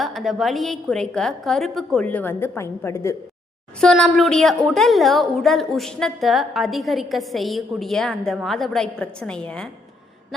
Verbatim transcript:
அந்த வலியை குறைக்க கருப்பு கொள்ளு வந்து பயன்படுது. ஸோ நம்மளுடைய உடலில் உடல் உஷ்ணத்தை அதிகரிக்க செய்யக்கூடிய அந்த மாதவிடாய் பிரச்சனையை